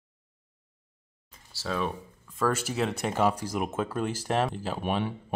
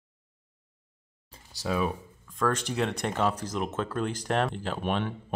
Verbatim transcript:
So first you got to take off these little quick release tabs. You got one